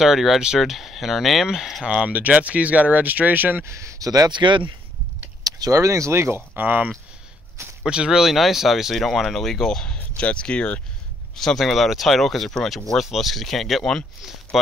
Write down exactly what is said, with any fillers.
already registered in our name. Um, the jet ski's got a registration, so that's good. So everything's legal, um, which is really nice. Obviously, you don't want an illegal jet ski or something without a title because they're pretty much worthless because you can't get one. But